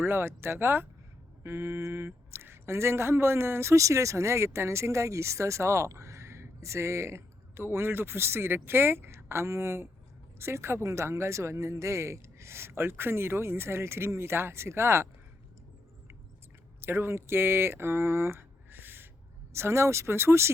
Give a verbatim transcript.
올라왔다가 음, 언젠가 한 번은 소식을 전해야겠다는 생각이 있어서 이제 또 오늘도 불쑥 이렇게 아무 셀카봉도 안 가져왔는데 얼큰이로 인사를 드립니다. 제가 여러분께 어, 전하고 싶은 소식